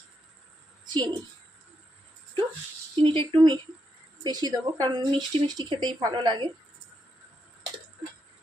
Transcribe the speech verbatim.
চিনি, একটু চিনিটা একটু বেশি দেবো কারণ মিষ্টি মিষ্টি খেতেই ভালো লাগে।